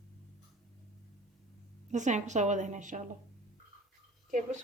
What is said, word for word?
bas ayaan kusoo wadayna insha allah. Okay, bas